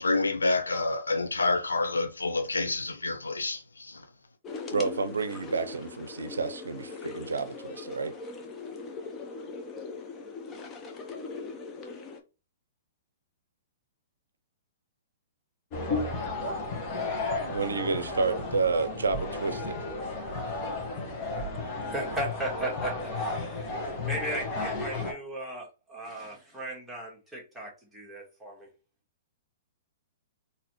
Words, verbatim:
bring me back a, an entire carload full of cases of beer, please. Bro, if I'm bringing you back something from Steve's house, it's going to be a bigger job than this, all right? When are you going to start uh, Java twisting? Maybe I can get my new uh, uh, friend on TikTok to do that for me.